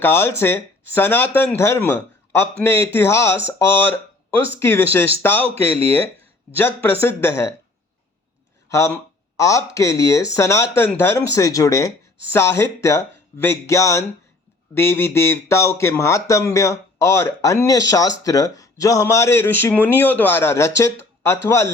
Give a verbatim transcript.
काल से सनातन धर्म अपने इतिहास और उसकी विशेषताओं के लिए जग प्रसिद्ध है। हम आपके लिए सनातन धर्म से जुड़े साहित्य, विज्ञान, देवी देवताओं के महात्म्य और अन्य शास्त्र जो हमारे ऋषि मुनियों द्वारा रचित अथवा